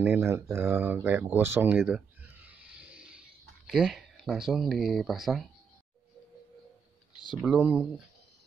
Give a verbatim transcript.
Ini uh, kayak gosong gitu. Oke, langsung dipasang. Sebelum